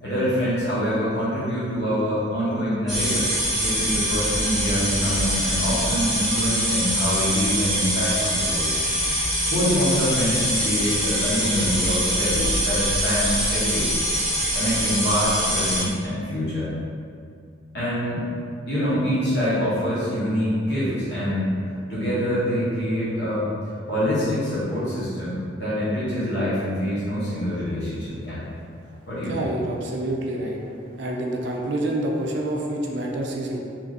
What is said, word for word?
Adult friends, however, contribute to our ongoing narrative, shaping the person we are becoming and often influencing how we live and interact with the world. Co-sponsor friends create a community of steps that spans decades, connecting past, present, and future. And you know, each type offers unique gifts, and together they create a holistic support system that enriches life in ways no single relationship can. What do you Yeah, think? you're absolutely right. And in the conclusion, the question of which matters is